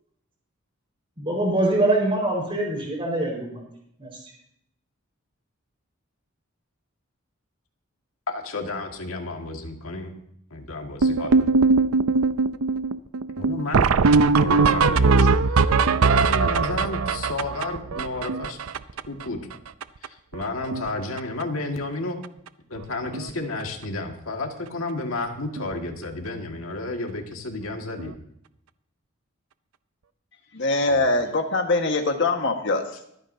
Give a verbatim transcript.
بابا بازی برای ایمان آنفیر میشه، یه قنده یاد بکنید. مرسی. بچه‌ها دمتون گرم با هم بازی میکنیم. من دارم بازی حال من ساغر معارفش خوب بود. منم ترجیح میدم. من بنیامینو تنها کسی که نشنیدم، فقط فکر کنم به محمود تارگت زدی بنیامین، آره؟ یا به کسی دیگه هم زدی؟ به گفتم بین یک و دو هم مافیاست.